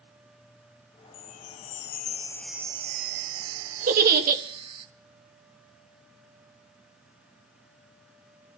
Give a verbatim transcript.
(no speech)